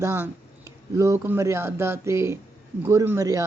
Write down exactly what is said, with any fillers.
ਲੋਕ ਮਰਿਆਦਾ ਤੇ ਗੁਰ ਮਰਿਆਦਾ